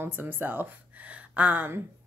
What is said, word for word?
himself. Um,